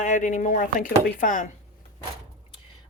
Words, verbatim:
Add any more, I think it'll be fine.